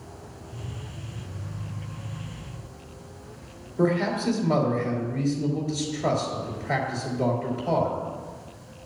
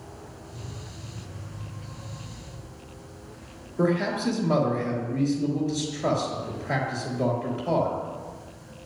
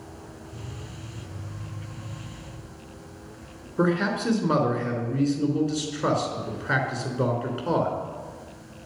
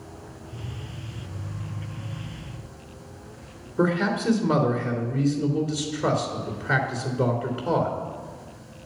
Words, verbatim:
Perhaps his mother had a reasonable distrust of the practice of Doctor Todd.